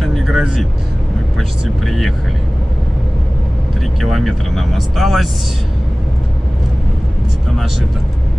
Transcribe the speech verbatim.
Не грозит. Мы почти приехали. Три километра нам осталось до нашей